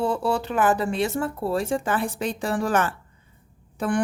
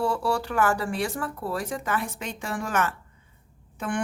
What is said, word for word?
O outro lado a mesma coisa, tá? Respeitando lá. Então,